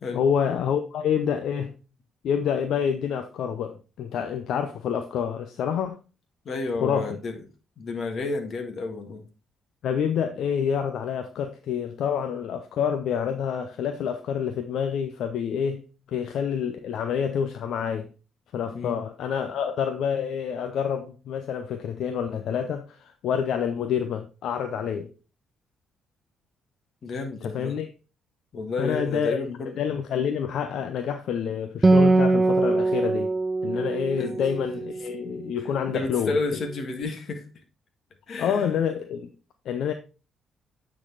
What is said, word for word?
حلو. هو هو يبدأ ايه، يبدأ بقى يدينا افكاره بقى، انت انت عارفه في الافكار الصراحة ايوه هو خرافي. دم- دماغيا جامد قوي والله. فبيبدأ ايه يعرض عليا افكار كتير، طبعا الافكار بيعرضها خلاف الافكار اللي في دماغي، فبي ايه بيخلي العملية توسع معايا في امم. الافكار. انا اقدر بقى ايه اجرب مثلا فكرتين ولا ثلاثة، وارجع للمدير بقى اعرض عليه. جامد انت والله. فاهمني؟ والله فانا انا ده تقريبا ده برضه. اللي مخليني محقق نجاح في ال- في الشغل بتاعي في الفترة الأخيرة دي، ان انا ايه دايما إيه يكون عندي انت حلول. بتستخدم شات جي بي تي؟ اه ان انا ان انا